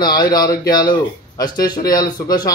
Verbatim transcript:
ఆయుర ఆరోగ్యాలు అష్టైశ్వర్యాలు సుఖ